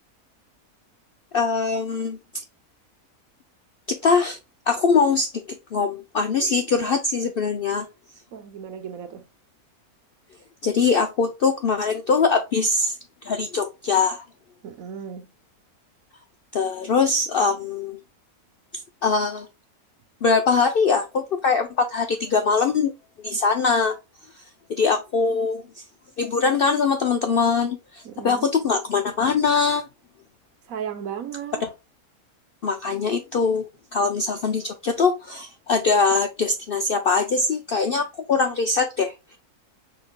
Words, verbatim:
Mmm, kita aku mau sedikit ngom anu sih, curhat sih sebenarnya. Wah, gimana gimana tuh? Jadi aku tuh kemarin tuh habis dari Jogja. Mhm. Terus, mmm, eee, berapa hari ya, aku tuh kayak empat hari tiga malam di sana. Jadi aku liburan kan sama temen-temen, tapi Mhm. aku tuh nggak kemana-mana. Sayang banget. Pada makanya itu, kalau misalkan di Jogja tuh ada destinasi apa aja sih? Kayaknya aku kurang riset deh.